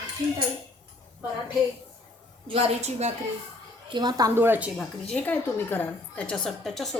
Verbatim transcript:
काही पराठे, ज्वारीची भाकरी किंवा तांदूळाची भाकरी, जे काय तुम्ही कराल त्याच्यासाठी त्याच्यासोबत